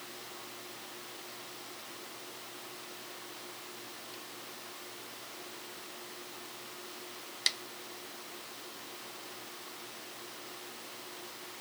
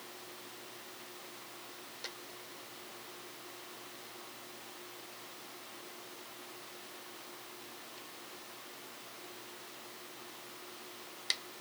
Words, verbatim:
(no speech)